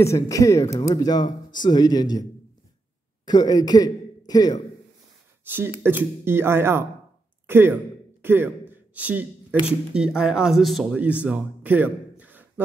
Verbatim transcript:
变成 care 可能会比较适合一点点。克 a k care c h e i r care care c h e i r 是手的意思哦 care。